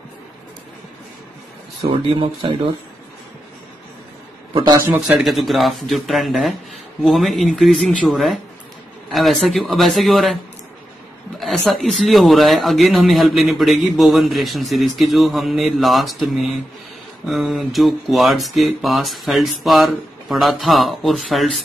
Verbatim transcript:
Sodium oxide और potassium oxide का जो ग्राफ जो ट्रेंड है वो हमें इंक्रीजिंग शो हो रहा है। अब ऐसा क्यों अब ऐसा क्यों हो रहा है? ऐसा इसलिए हो रहा है, अगेन हमें हेल्प लेनी पड़ेगी बोवन रिएक्शन सीरीज की, जो हमने लास्ट में जो क्वार्ट्ज के पास फेल्डस्पार पड़ा था और फेल्ड्स